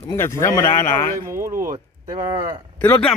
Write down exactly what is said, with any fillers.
มันก็ธรรมดาล่ะเลยหมูรูดแต่ว่าที่รถดำ